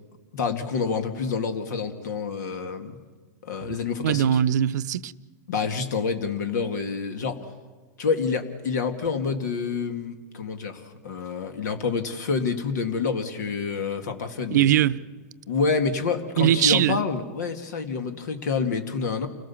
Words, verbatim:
Enfin, du coup, on en voit un peu plus dans l'ordre, enfin, dans, dans euh, euh, les Animaux Ouais, Fantastiques. dans les Animaux Fantastiques. Bah, juste en vrai, Dumbledore est. Genre, tu vois, il est, il est un peu en mode. euh, comment dire euh, Il est un peu en mode fun et tout, Dumbledore, parce que. euh, Enfin, pas fun, Il est mais. vieux. Ouais, mais tu vois, quand Il est il en chill. parle, ouais, c'est ça, il est en mode très calme et tout, nan, nan.